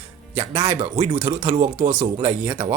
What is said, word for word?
อยากได้แบบอุ้ยดูทะลุทะลวงตัวสูงอะไรอย่างเงี้ยแต่ว่า